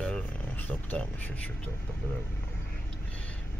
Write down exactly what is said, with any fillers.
Stopptamos, hogy sütött a drogban.